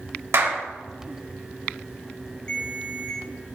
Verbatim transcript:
(no speech)